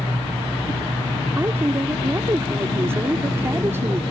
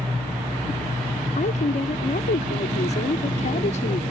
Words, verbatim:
I can go to every fight concern for attitude.